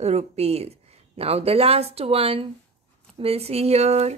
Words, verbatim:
rupees. Now the last one we'll see here.